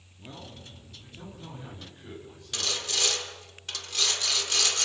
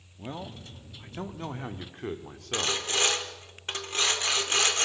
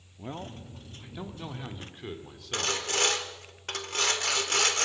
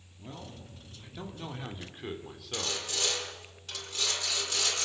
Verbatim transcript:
Well, I don't know how you could myself.